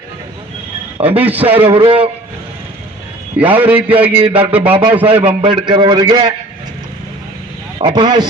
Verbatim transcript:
ಅಮಿತ್ ಶಾ ಅವರು ಯಾವ ರೀತಿಯಾಗಿ ಡಾಕ್ಟರ್ ಬಾಬಾ ಸಾಹೇಬ್ ಅಂಬೇಡ್ಕರ್ ಅವರಿಗೆ ಅಪಹಾಸ್ಯ